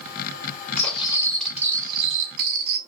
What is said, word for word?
(no speech)